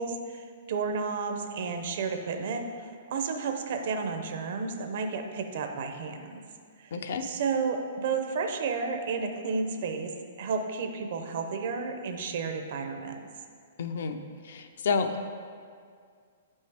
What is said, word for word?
doorknobs, and shared equipment also helps cut down on germs that might get picked up by hands. Okay. So, both fresh air and a clean space help keep people healthier in shared environments. hmm So